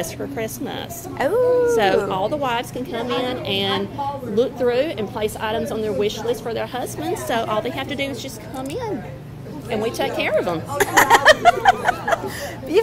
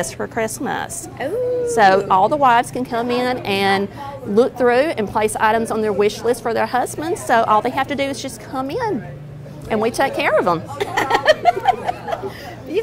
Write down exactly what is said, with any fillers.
for Christmas. Oh. So all the wives can come in and look through and place items on their wish list for their husbands. So all they have to do is just come in and we take care of them.